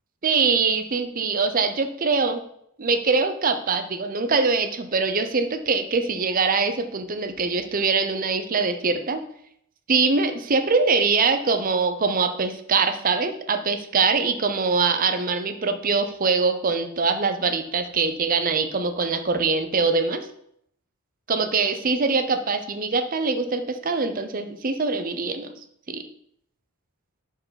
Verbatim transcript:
Sí, sí, sí, o sea, yo creo, me creo capaz, digo, nunca lo he hecho, pero yo siento que, que si llegara a ese punto en el que yo estuviera en una isla desierta, sí, me, sí aprendería como, como a pescar, ¿sabes? A pescar y como a armar mi propio fuego con todas las varitas que llegan ahí, como con la corriente o demás. Como que sí sería capaz, y mi gata le gusta el pescado, entonces sí sobreviviríamos, sí.